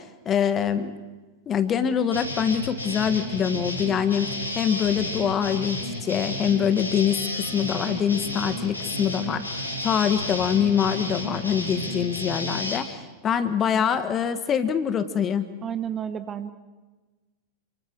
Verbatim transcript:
Eee, ya, genel olarak bence çok güzel bir plan oldu. Yani hem böyle doğayla iç içe hem böyle deniz kısmı da var, deniz tatili kısmı da var, tarih de var, mimari de var, hani, gezeceğimiz yerlerde. Ben bayağı, eee, sevdim bu rotayı. Aynen öyle ben